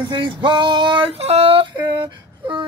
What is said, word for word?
These boys are here.